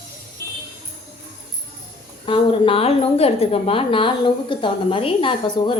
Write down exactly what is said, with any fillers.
நான் ஒரு நாலு நொங்கு எடுத்துக்கேன்ப்பா. நாலு நொங்குக்கு தகுந்த மாதிரி நான் இப்போ சுகர்